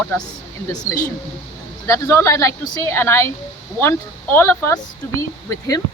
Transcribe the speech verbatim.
us in this mission. So that is all I'd like to say, and I want all of us to be with him.